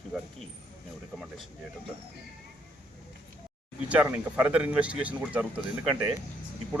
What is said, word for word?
గారికి మేము రికమెండేషన్ చేయడం జరుగుతుంది. విచారణ ఇంకా ఫర్దర్ ఇన్వెస్టిగేషన్ కూడా జరుగుతుంది. ఎందుకంటే ఇప్పుడు